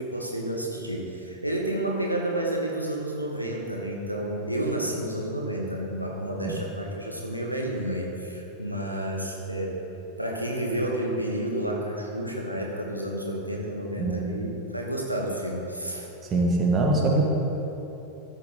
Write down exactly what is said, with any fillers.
conseguiu assistir. Ele tem uma pegada mais ali dos anos noventa, né? Então, eu nasci nos anos noventa, né? Papo modéstia à parte, eu já sou meio velhinho aí. Mas, é, para quem viveu aquele período lá com a Xuxa, na época dos anos oitenta, noventa, ele vai gostar do filme. Sim, sim, não, só